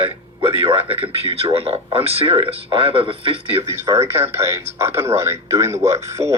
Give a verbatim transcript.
whether you're at the computer or not. I'm serious. I have over fifty of these very campaigns up and running, doing the work for